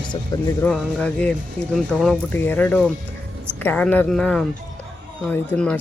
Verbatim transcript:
ಬಂದಿದ್ರು, ಹಂಗಾಗಿ ಇದನ್ನು ತೊಗೊಂಡೋಗ್ಬಿಟ್ಟು ಎರಡು ಸ್ಕ್ಯಾನರ್ನ ಇದನ್ನು